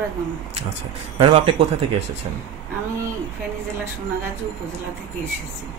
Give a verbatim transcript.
আচ্ছা ম্যাডাম, আপনি কোথা থেকে এসেছেন? আমি ফেনী জেলা সোনাগাজী উপজেলা থেকে এসেছি।